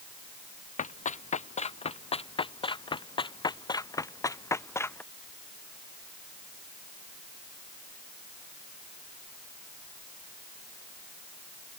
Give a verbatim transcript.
(no speech)